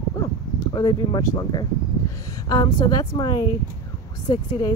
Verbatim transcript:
Oh, or they'd be much longer. Um, so that's my sixty days